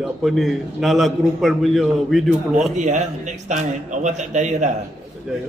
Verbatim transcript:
Apa ni, Nala Kerupan punya video keluar. Nanti ya, next time. Awak tak daya dah. Tak daya.